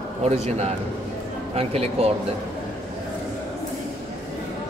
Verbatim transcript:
originali, anche le corde.